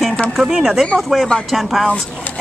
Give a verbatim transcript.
came from Covina. They both weigh about ten pounds.